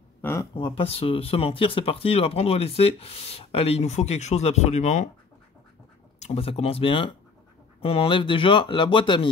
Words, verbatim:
Hein, on va pas se, se mentir, c'est parti, il va prendre ou à laisser. Allez, il nous faut quelque chose là absolument. Oh, bah, ça commence bien. On enlève déjà la boîte à mine.